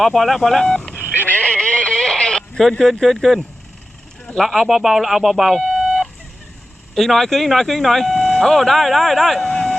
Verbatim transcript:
พอพอแล้วพอแล้วขึ้นขึ้นขึ้นขึ้นเราเอาเบาๆเราเอาเบาๆอีกหน่อยขึ้นอีกหน่อยขึ้นอีกหน่อยโอ้ได้ได้ได้